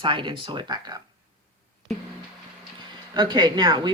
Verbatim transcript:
side and sew it back up. Okay, now we